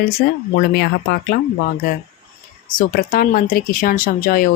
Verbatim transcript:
முழுமையாக பார்க்கலாம் வாங்க. ஸோ பிரதான் மந்திரி கிஷான் சம்ஜா